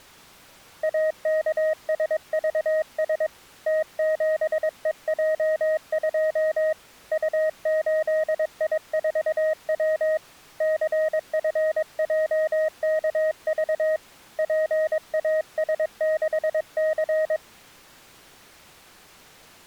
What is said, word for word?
(no speech)